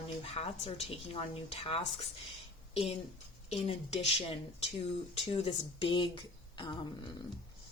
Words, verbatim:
new hats or taking on new tasks in in addition to to this big um,